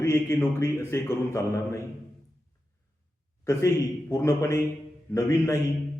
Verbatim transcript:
एकी नोकरी असे करून चालणार नाही. तसेही पूर्णपणे नवीन नाही